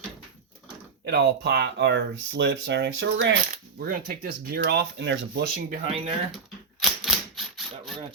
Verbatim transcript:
it all pot or slips or anything. So we're gonna we're gonna take this gear off, and there's a bushing behind there that we're gonna